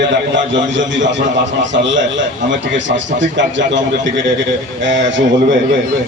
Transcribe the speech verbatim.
जल्दी जल्दी भाषण भाषण सरले हमें टिके सांस्कृतिक कार्यक्रम रे टिके सु बोलबे